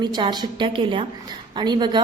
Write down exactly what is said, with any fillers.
मी चार शिट्ट्या केल्या आणि बघा